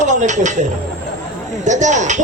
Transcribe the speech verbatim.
করছে দাদা